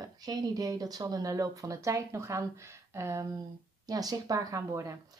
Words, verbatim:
Geen idee, dat zal in de loop van de tijd nog gaan, um, ja, zichtbaar gaan worden.